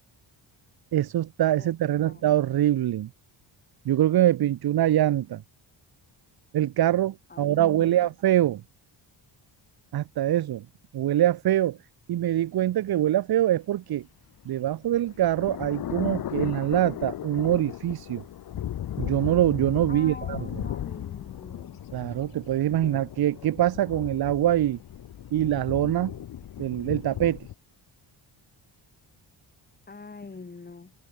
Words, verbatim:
Eso está, ese terreno está horrible. Yo creo que me pinchó una llanta. El carro ahora huele a feo, hasta eso, huele a feo. Y me di cuenta que huele a feo es porque debajo del carro hay como que en la lata un orificio. Yo no lo, yo no vi el agua. Claro, te puedes imaginar qué, qué pasa con el agua y, y la lona del, del tapete. Ay, no.